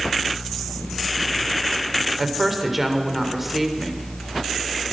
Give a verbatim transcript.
At first, the general would not receive me.